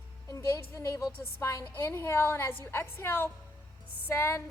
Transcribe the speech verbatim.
Engage the navel to spine. Inhale, and as you exhale, send